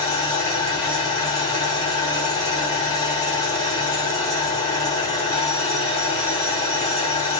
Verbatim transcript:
(no speech)